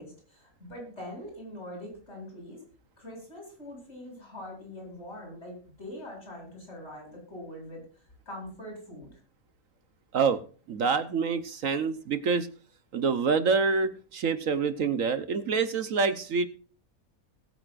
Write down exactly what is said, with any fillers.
But then in Nordic countries, Christmas food feels hearty and warm, like they are trying to survive the cold with comfort food. Oh, that makes sense because the weather shapes everything there. In places like sweet